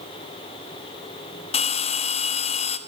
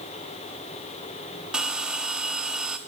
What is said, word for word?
(no speech)